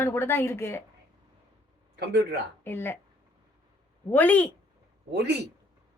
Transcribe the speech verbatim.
கூட தான் இருக்கு. கம்ப்யூட்டரா? இல்ல, ஒளி. ஒளி